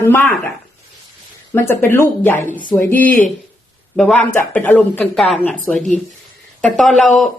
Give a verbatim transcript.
มากอ่ะมันจะเป็นลูกใหญ่สวยดีแบบว่ามันจะเป็นอารมณ์กลางๆอ่ะสวยดีแต่ตอนเรา